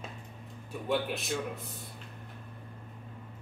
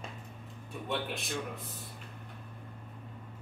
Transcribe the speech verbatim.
to work your shoulders.